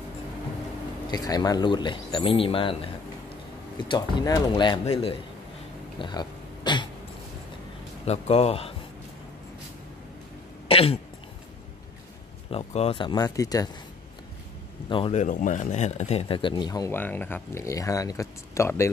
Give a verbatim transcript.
คล้ายๆม่านรูดเลยแต่ไม่มีม่านนะครับคือจอดที่หน้าโรงแรมได้เลยนะครับ แล้วก็ เราก็สามารถที่จะเราเดินออกมานะฮะถ้าเกิดมีห้องว่างนะครับอย่าง เอ ห้า นี่ก็จอดได้